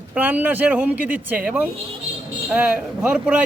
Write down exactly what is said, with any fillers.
প্রাণনাশের হুমকি দিচ্ছে এবং ঘর পোড়ায়